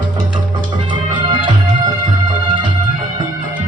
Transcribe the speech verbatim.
(no speech)